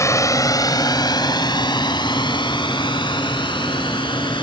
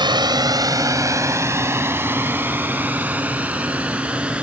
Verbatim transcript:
(no speech)